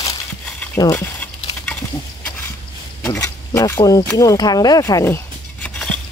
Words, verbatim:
มากลกินนวลคางเด้อค่ะนี่